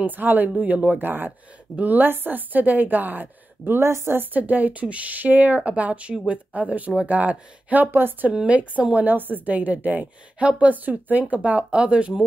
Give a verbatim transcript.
Hallelujah, Lord God. Bless us today, God. Bless us today to share about you with others, Lord God. Help us to make someone else's day today. Help us to think about others more.